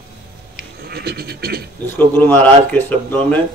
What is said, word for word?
इसको गुरु महाराज के शब्दों में